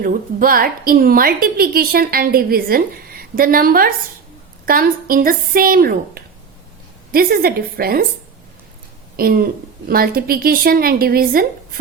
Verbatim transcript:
root, but in multiplication and division the numbers comes in the same root. This is the difference in multiplication and division.